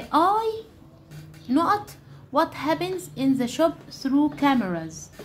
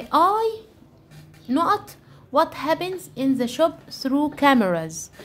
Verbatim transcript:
I نقط what happens in the shop through cameras.